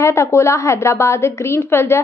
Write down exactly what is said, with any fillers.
है। तकोला हैदराबाद ग्रीनफील्ड